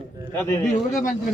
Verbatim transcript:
ਕਦੇ